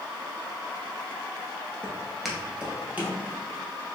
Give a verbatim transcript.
(no speech)